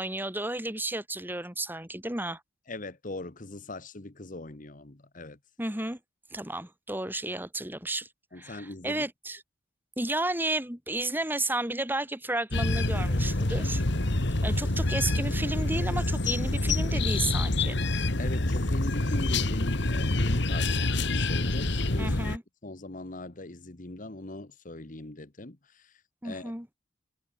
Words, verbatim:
oynuyordu. Öyle bir şey hatırlıyorum sanki, değil mi? Evet doğru, kızıl saçlı bir kız oynuyor onda. Evet. Hı hı. Tamam, doğru şeyi hatırlamışım. Yani sen izledin. Evet, yani izlemesem bile belki fragmanını görmüşümdür. Yani çok çok eski bir film değil ama çok yeni bir film de değil sanki. Evet çok yeni bir değil. Benim e, yeni karşıma bir şeydi. O Hı yüzden hı, son zamanlarda izlediğimden onu söyleyeyim dedim. hı E, hı.